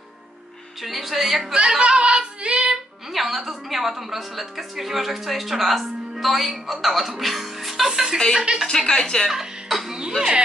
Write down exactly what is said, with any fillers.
Czyli, że jakby zerwała z nim! Nie, ona to miała tą bransoletkę, stwierdziła, że chce jeszcze raz, to i oddała tą bransoletkę. Ej, czekajcie. Nie.